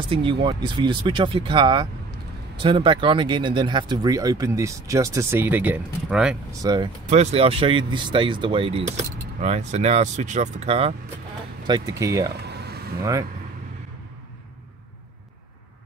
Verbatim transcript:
last thing you want is for you to switch off your car, turn it back on again, and then have to reopen this just to see it again, right? So firstly, I'll show you this stays the way it is, right? So now I switch off the car, take the key out, all right?